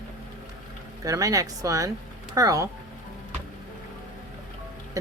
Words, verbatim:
Go to my next one, pearl.